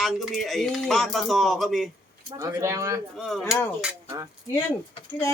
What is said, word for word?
บ้านก็มีไอ้บ้านปลาซอก็มีเอาไปแดงมาเออเอากินพี่แดง